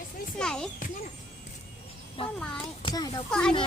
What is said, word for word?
ไหนนั่นต้นไม้ใช่ดอกไม้